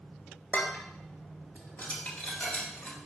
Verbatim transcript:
(no speech)